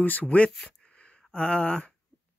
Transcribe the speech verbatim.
with uh,